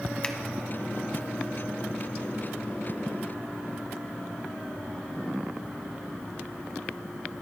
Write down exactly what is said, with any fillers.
(no speech)